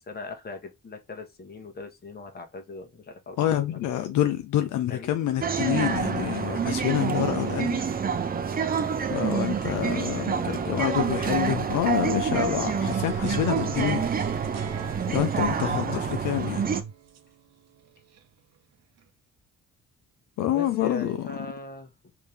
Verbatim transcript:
سنه اخر هجدد لك ثلاث سنين وثلاث سنين وهتعتذر مش عارف او اه يا ابني، الكلام ده لا، كله. دول دول امريكان فاهم؟ من التنين يعني، مسؤولين الورقه والقلم. اه انت الجماعه دول بيحبوا اه يا باشا، فاهم، مسؤولين من التنين. لو انت انت خطف لي كام يعني، فهو بس يعني برضه ف